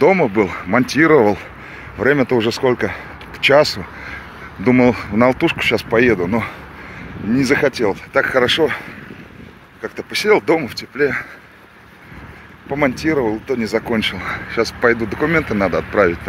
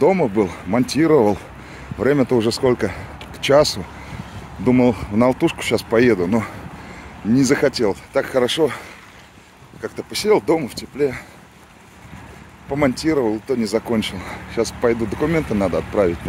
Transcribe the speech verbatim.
Дома был, монтировал. Время-то уже сколько? К часу. Думал, на Алтушку сейчас поеду, но не захотел. Так хорошо. Как-то посидел дома в тепле. Помонтировал, то не закончил. Сейчас пойду, документы надо отправить.